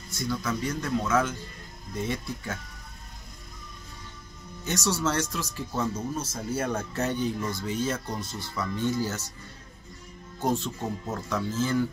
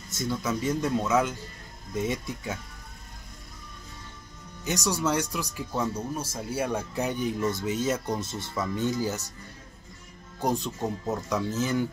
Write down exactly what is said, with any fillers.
sino también de moral, de ética. Esos maestros que cuando uno salía a la calle y los veía con sus familias, con su comportamiento,